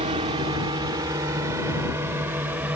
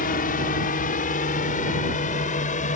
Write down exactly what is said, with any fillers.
(no speech)